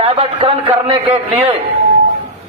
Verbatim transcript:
डायवर्टकरण करने के लिए